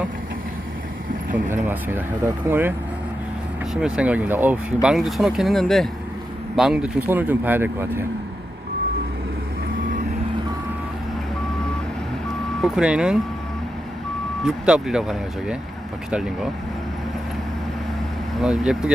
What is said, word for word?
좋은 부산인 것 같습니다. 여기다 콩을 심을 생각입니다. 어우, 망도 쳐놓긴 했는데 망도 좀 손을 좀 봐야 될 것 같아요. 포크레인은 육 더블이라고 하네요. 저게 바퀴 달린 거. 아마 예쁘게